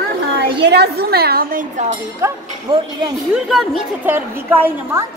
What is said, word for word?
Երազում է ամեն ծաղիկը, որ իրեն հյուր գա մի թեթեր վիկայի նման